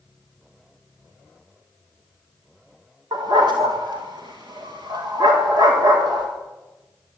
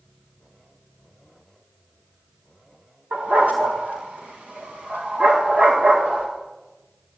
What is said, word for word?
(no speech)